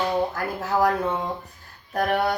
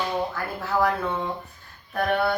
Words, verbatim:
आणि भावांनो, तर